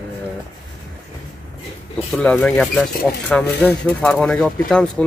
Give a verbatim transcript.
Doktorlar bilan gaplashib olib chiqamizda, shu Farg'onaga olib ketamiz.